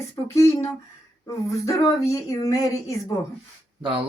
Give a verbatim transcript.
спокійно, в здоров'ї і в мирі і з Богом. Да.